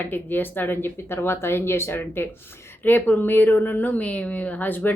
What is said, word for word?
అంటే చేస్తాడని చెప్పి తర్వాత ఏం చేశాడంటే రేపు మీరు నన్ను మీ హస్బెండ్